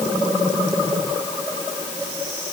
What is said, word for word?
(no speech)